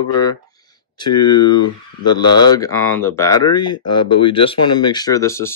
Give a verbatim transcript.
over to the lug on the battery, uh, but we just want to make sure this is